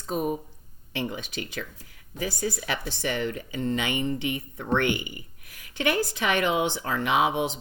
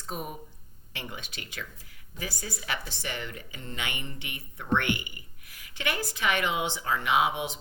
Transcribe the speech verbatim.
School English teacher. This is episode ninety-three. Today's titles are novels